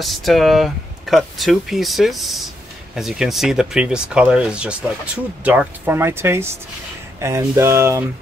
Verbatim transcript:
Just uh, cut two pieces. As you can see, the previous color is just like too dark for my taste, and um,